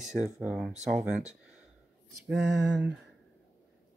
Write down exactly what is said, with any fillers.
adhesive um, solvent. It's been